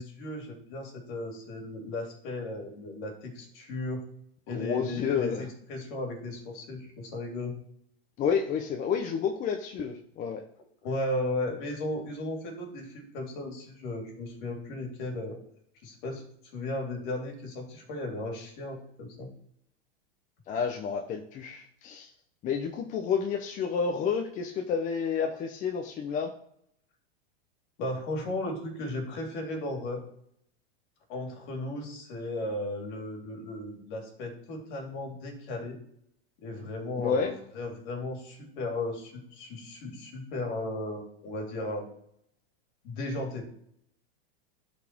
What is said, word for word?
yeux, j'aime bien cette, euh, c'est l'aspect, la, la texture et les, Gros les- yeux. les euh. expressions avec des sourcils, je trouve ça rigolo. Oui, oui, c'est vrai. Oui, il joue beaucoup là-dessus. euh. Ouais, ouais. Ouais, ouais, ouais. Mais ils ont, ils en ont fait d'autres des films comme ça aussi, je, je me souviens plus lesquels. euh, Je sais pas si tu te souviens des derniers qui est sorti, je crois qu'il y avait un chien, un truc comme ça. Ah, je m'en rappelle plus. Mais du coup, pour revenir sur euh, Re, qu'est-ce que tu avais apprécié dans ce film-là? Bah, franchement, le truc que j'ai préféré dans Re, entre nous, c'est euh, le, le- le- l'aspect totalement décalé et vraiment, euh, Ouais. vra- vraiment super, euh, su- su- su- super, euh, on va dire, euh, déjanté.